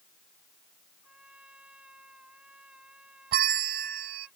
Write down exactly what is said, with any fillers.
(no speech)